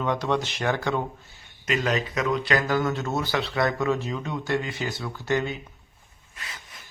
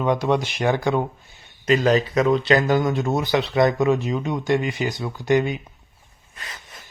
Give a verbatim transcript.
ਵੱਧ ਤੋਂ ਵੱਧ ਸ਼ੇਅਰ ਕਰੋ ਤੇ ਲਾਈਕ ਕਰੋ। ਚੈਨਲ ਨੂੰ ਜ਼ਰੂਰ ਸਬਸਕ੍ਰਾਈਬ ਕਰੋ, YouTube ਤੇ ਵੀ, Facebook ਤੇ ਵੀ।